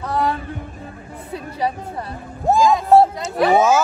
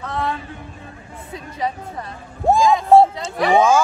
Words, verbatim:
Um, Syngenta. Yes, Syngenta. Wow.